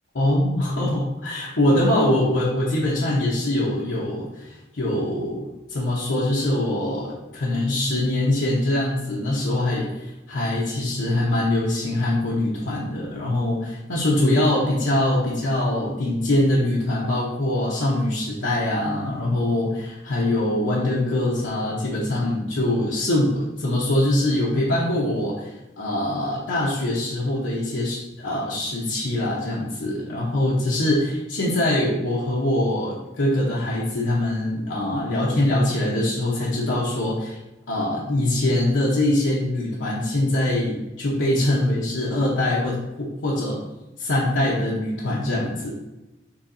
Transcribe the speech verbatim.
哦，我的话，我我我基本上也是有有有怎么说，就是我可能十年前这样子，那时候还还其实还蛮流行韩国女团的，然后那时候主要比较比较顶尖的女团包括少女时代啊，然后还有 Wonder Girls 啊，基本上就是我怎么说，就是有陪伴过我。呃大学时候的一些时呃时期啦，这样子。然后只是现在我和我哥哥的孩子他们啊、呃聊天聊起来的时候，才知道说，呃以前的这一些女团现在就被称为是二代或或或者三代的女团这样子。